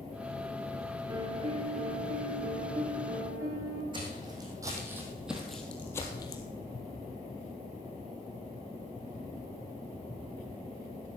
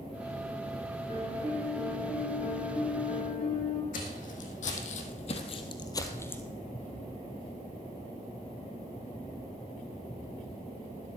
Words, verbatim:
(no speech)